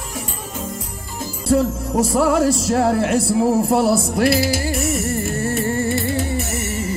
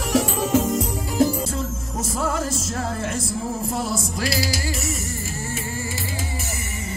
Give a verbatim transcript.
وصار الشارع اسمه فلسطين.